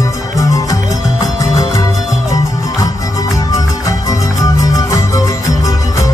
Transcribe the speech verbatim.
(no speech)